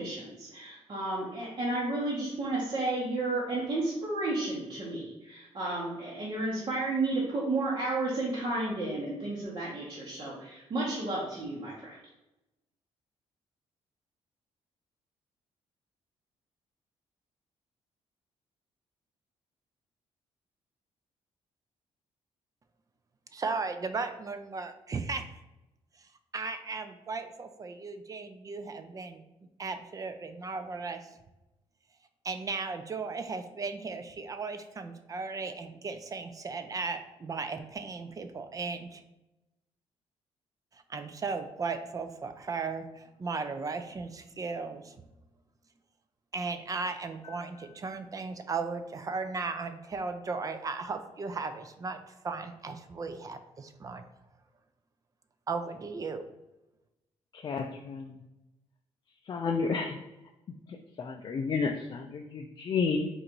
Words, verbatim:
Visions. Um, and, and I really just want to say you're an inspiration to me. Um, a- and you're inspiring me to put more hours and kind in and things of that nature. So much love to you, my friend. Sorry, the button wouldn't work. I am grateful for you, Jane. You have been absolutely marvelous. And now Joy has been here. She always comes early and gets things set up by pinging people in. I'm so grateful for her moderation skills. And I am going to turn things over to her now and tell Joy, I hope you have as much fun as we have this morning. Over to you. Catherine, Sandra, Sandra, you're not Sandra, Eugene,